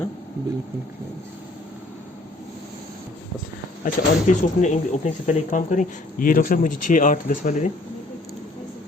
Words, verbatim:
बिल्कुल। अच्छा और फिर ओपनिंग ओपनिंग से पहले एक काम करें, ये डॉक्टर साहब मुझे छः आठ दस वाले दें।